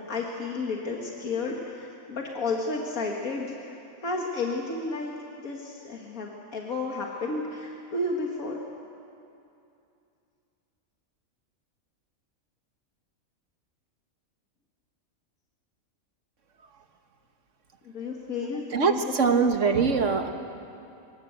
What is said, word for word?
I feel little scared but also excited. Has anything like this have ever happened to you before? Do you feel That anything? sounds very uh,